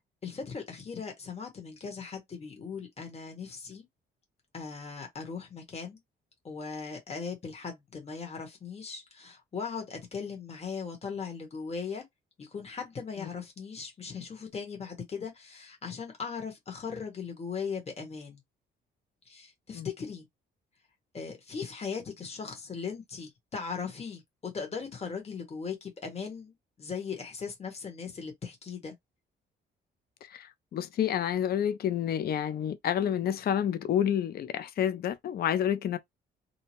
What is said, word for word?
الفترة الأخيرة سمعت من كذا حد بيقول أنا نفسي آآ أروح مكان وأقابل حد ما يعرفنيش وأقعد أتكلم معاه وأطلّع اللي جوايا، يكون حد ما إمم. يعرفنيش مش هاشوفه تاني بعد كده، عشان أعرف أخرّج اللي جوايا بأمان. إمم. تفتكري آآ في في حياتِك الشخص اللي أنتِ تعرفيه وتقدري تخرّجي اللي جواكِ بأمان، زي إحساس نفس الناس اللي بتحكيه ده؟ بُصّي، أنا عايزة أقول لِك إن يعني أغلب الناس فعلًا بتقول الإحساس ده، وعايزة أقول لِك إن